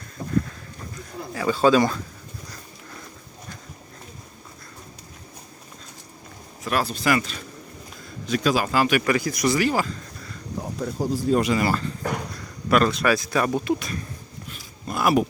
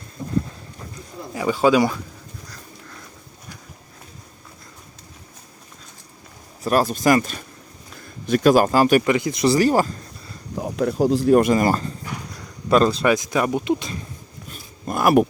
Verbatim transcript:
Виходимо. Зразу в центр. Вже казав, там той перехід, що зліва, то переходу зліва вже нема. Тепер лишається йти або тут, або